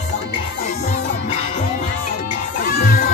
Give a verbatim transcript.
(no speech)